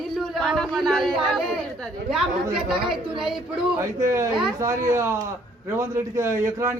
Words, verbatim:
ఇప్పుడు అయితే ఈసారి రేవంత్ రెడ్డికి ఎకరానికి